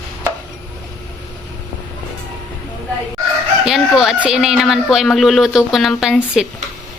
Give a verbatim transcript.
Yan po, at si inay naman po ay magluluto po ng pansit.